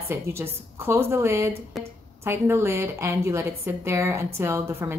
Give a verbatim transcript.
That's it. You just close the lid, tighten the lid, and you let it sit there until the fermentation